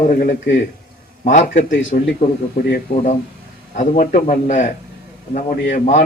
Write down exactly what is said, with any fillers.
அவர்களுக்கு மார்க்கத்தை சொல்லிக் கொடுக்கக்கூடிய கூடம். அது மட்டுமல்ல, நம்முடைய மா